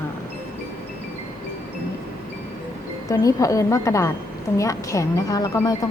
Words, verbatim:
ตัวนี้เผอิญว่ากระดาษตรงนี้แข็งนะคะแล้วก็ไม่ต้อง